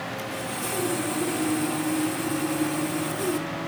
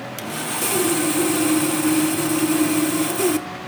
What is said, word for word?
(no speech)